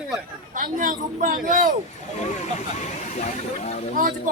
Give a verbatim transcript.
Tangan kumbang tu. Oh,